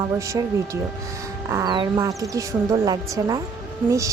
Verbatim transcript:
অবশ্যই ভিডিও। আর মাকে কি সুন্দর লাগছে না?